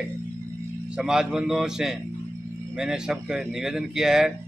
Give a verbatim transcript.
समाज बंधुओं से मैंने सबको निवेदन किया है